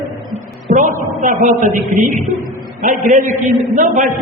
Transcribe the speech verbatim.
próximo da volta de Cristo, a igreja que não vai se